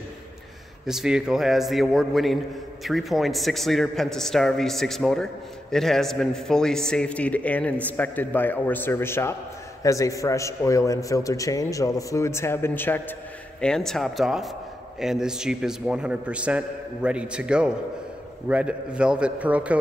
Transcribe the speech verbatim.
This vehicle has the award-winning three point six liter Pentastar V six motor. It has been fully safetied and inspected by our service shop. Has a fresh oil and filter change. All the fluids have been checked and topped off, and this Jeep is one hundred percent ready to go. Red velvet pearl coat